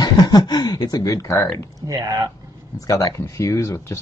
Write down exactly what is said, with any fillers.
It's a good card. Yeah. It's got that Confuse with just